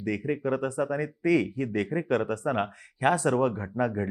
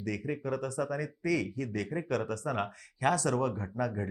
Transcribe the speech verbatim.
देखरेख करत असतात आणि ते ही देखरेख करत असताना ह्या सर्व घटना घडल्या